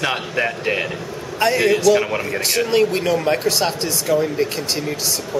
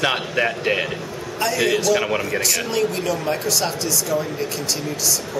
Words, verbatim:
not that dead. I, it's well, kind of what I'm getting certainly at. Certainly we know Microsoft is going to continue to support